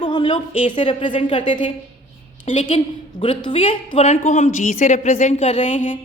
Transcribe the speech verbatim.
को हम लोग ए से रिप्रेजेंट करते थे, लेकिन गुरुत्वीय त्वरण को हम जी से रिप्रेजेंट कर रहे हैं।